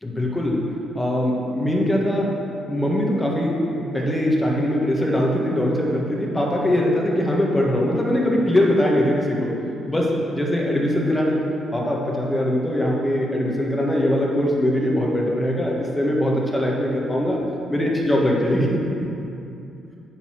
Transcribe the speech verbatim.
बिल्कुल। अ, मेन क्या था, मम्मी तो काफ़ी पहले स्टार्टिंग में प्रेशर डालती थी, टॉर्चर करती थी। पापा का ये रहता था कि हाँ, मैं पढ़ रहा हूँ। मतलब मैंने कभी क्लियर बताया नहीं था किसी को। बस जैसे एडमिशन कराना, पापा पचास हज़ार दे दो, यहाँ पे एडमिशन कराना, ये वाला कोर्स मेरे लिए बहुत बेटर रहेगा। इससे मैं बहुत अच्छा लाइफ में कर पाऊँगा, मेरी अच्छी जॉब लग जाएगी।